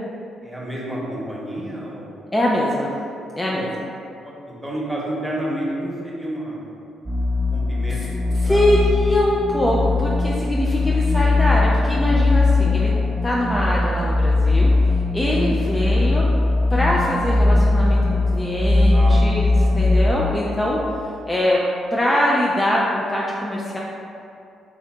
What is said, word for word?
É a mesma companhia ou É a mesma, é a mesma. O então, no caso, internamente não seria uma rompimento de contrato? Seria um pouco, porque significa ele sair da área, porque imagina assim, ele tá numa área lá no Brasil, ele veio pra fazer relacionamento com Ah, ok. clientes, entendeu? Então, eh, pra lidar com parte comercial